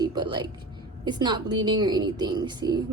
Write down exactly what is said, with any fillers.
but like it's not bleeding or anything. See,